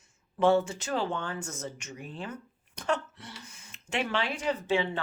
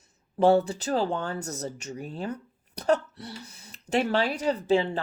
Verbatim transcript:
Well, the Two of Wands is a dream. They might have been